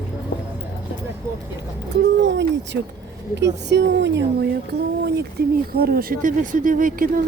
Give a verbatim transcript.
Клонічок, кицюня моя, клонік ти мій хороший, тебе сюди викинули.